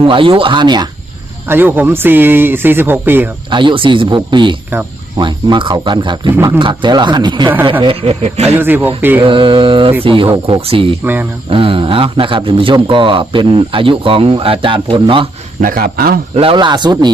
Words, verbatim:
อายุฮะเนี่ยอายุผมสี่สี่สิบหกปีครับอายุสี่สิบหกปีครับห่วยมาเข้ากันครับมักคักแต่ละนี่ อายุสี่หกปีเออสี่หกหกสี่แม่นครับเออเอานะครับท่านผู้ชมก็เป็นอายุของอาจารย์พลเนาะนะครับเอาแล้วล่าสุดนี่